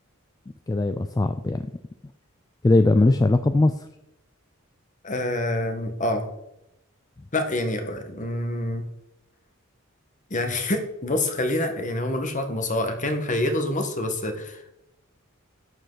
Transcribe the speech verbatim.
كده يبقى صعب يعني. كده يبقى ملوش علاقة بمصر. اه, آه. لا يعني مم، يعني بص خلينا يعني هو ملوش علاقه بمصر، هو كان هيغزو مصر بس